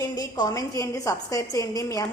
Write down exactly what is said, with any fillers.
చేయండి, కామెంట్ చేయండి, సబ్స్క్రైబ్ చేయండి. మీ